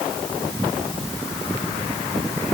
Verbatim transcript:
(no speech)